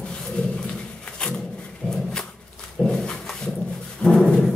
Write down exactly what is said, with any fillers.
(no speech)